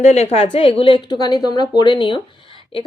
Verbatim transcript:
লেখা আছে, এগুলো একটুখানি তোমরা পড়ে নিও।